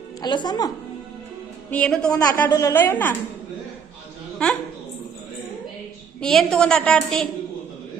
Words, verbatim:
ಅಲ್ಲೋ ಸಮ ನೀ ಏನು ತಗೊಂಡು ಆಟ ಆಡೋಲ್ಲೋ ಇವನ್ನ? ಹಾಂ ನೀ ಏನು ತಗೊಂಡು ಆಟ ಆಡ್ತಿ?